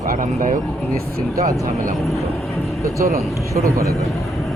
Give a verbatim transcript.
আরামদায়ক, নিশ্চিন্ত আর ঝামেলা মুক্ত। তো চলুন শুরু করে দেয়।